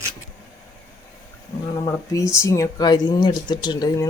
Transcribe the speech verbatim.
നമ്മുടെ പീച്ചിങ്ങൊക്കെ അരിഞ്ഞെടുത്തിട്ടുണ്ട്. ഇനി